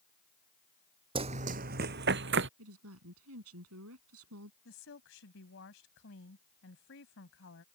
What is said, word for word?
It is not intention to erect a small... The silk should be washed clean and free from color.